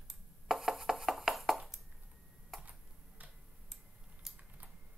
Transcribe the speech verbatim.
(no speech)